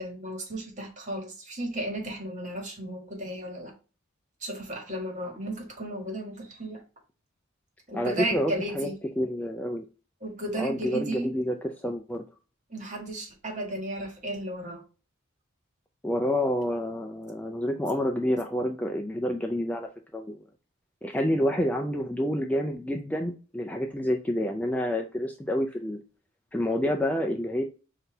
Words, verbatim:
ما وصلوش لتحت خالص، في كائنات احنا ما نعرفش موجودة هي ولا لا، تشوفها في أفلام الرعب ممكن تكون موجودة ممكن تكون لا. على الجدار فكرة قصدي حاجات الجليدي كتير قوي. والجدار اه الجدار الجليدي الجليدي ده قصة برضه. محدش أبدا يعرف ايه اللي وراه. وراه آه، نظرية مؤامرة كبيرة حوار الج- الجدار الجليدي ده على فكرة، يخلي الواحد عنده فضول جامد جدا للحاجات اللي زي كده. يعني انا انترستد قوي في ال- في المواضيع بقى اللي هي